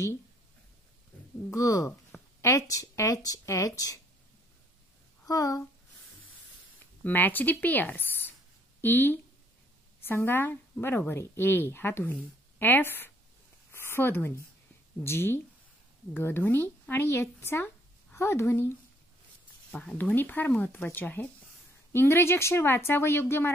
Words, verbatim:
G, H, H, H, H. Match the pairs. E, सांगा बरोबर आहे. A हा ध्वनी, F फ ध्वनी, G ग ध्वनी आणि H चा ह ध्वनी. पहा ध्वनी फार महत्त्वाचे आहेत. इंग्रजी अक्षर वाचावं योग्य